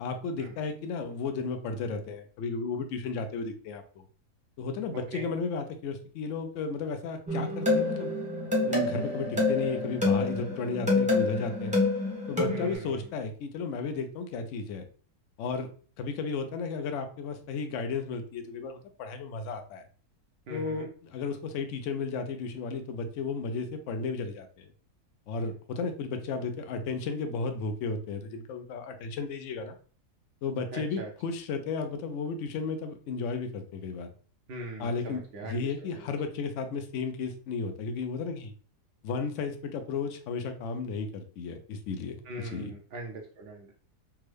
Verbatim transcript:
आपको दिखता है कि ना वो दिन भर पढ़ते रहते हैं, कभी-कभी वो भी ट्यूशन जाते हुए दिखते हैं आपको। तो होता है ना बच्चे ओके। के मन में भी आता है क्यूरियोसिटी कि ये लोग अ, मतलब ऐसा क्या करते हैं मतलब अ, घर पे कभी टिकते नहीं है, कभी बाहर इधर पढ़ने जाते हैं, कभी उधर जाते हैं। तो बच्चा भी सोचता है कि चलो मैं भी देखता हूँ क्या चीज़ है। और कभी-कभी होता है ना कि अगर आपके पास सही गाइडेंस मिलती है तो कई बार होता है पढ़ाई में मज़ा आता है। हुँ, तो हुँ। अगर उसको सही टीचर मिल जाती है ट्यूशन वाली तो बच्चे वो मज़े से पढ़ने भी चले जाते हैं। और होता है ना कुछ बच्चे आप देखते हैं अटेंशन के बहुत भूखे होते हैं, तो जिनका उनका अटेंशन दीजिएगा ना तो बच्चे भी अच्छा। खुश रहते हैं और मतलब वो भी ट्यूशन में तब एंजॉय भी करते हैं कई बार। हाँ, हुँ, लेकिन समझ गया, यही है कि अंडरस्टूड। हर बच्चे के साथ में सेम केस नहीं होता, क्योंकि होता है ना कि वन साइज़ फिट अप्रोच हमेशा काम नहीं करती है, इसीलिए। जी। हुँ, अंडरस्टूड, अंडरस्टूड।